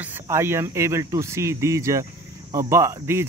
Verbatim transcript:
I am able to see these uh, these